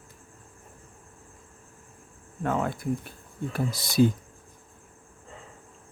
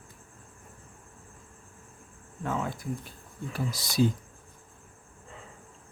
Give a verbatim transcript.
Now I think you can see.